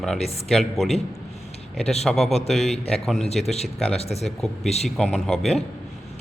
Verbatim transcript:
আমরা স্ক্যাল্প বলি। এটা স্বভাবতই এখন যেহেতু শীতকাল আসতেছে খুব বেশি কমন হবে।